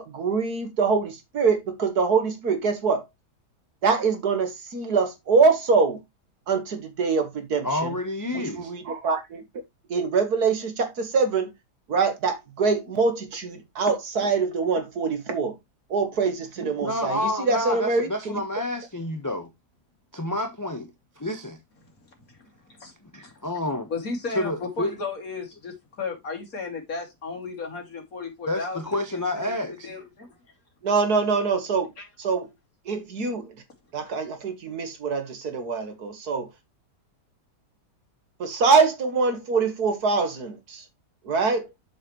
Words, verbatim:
grieve the Holy Spirit, because the Holy Spirit, guess what? That is going to seal us also unto the day of redemption. Already is. Which we read about in, in Revelation chapter seven, right? That great multitude outside of the one forty-four. All praises to the Most High. No, you see that, no, that's, that's what I'm asking you, though. To my point, listen. Um, was he saying the, before you go is just clear? Are you saying that that's only the one hundred forty-four thousand? That's the question I asked. No, no, no, no. So, so if you, like, I, I think you missed what I just said a while ago. So, besides the one hundred forty-four thousand, right?